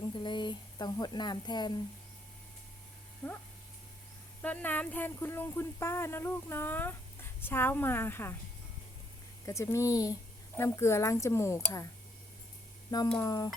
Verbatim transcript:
ก็เลยต้องหดน้ำแทนเนาะรดน้ำแทนคุณลุงคุณป้านะลูกเนาะเช้ามาค่ะก็จะมีน้ำเกลือล้างจมูกค่ะนม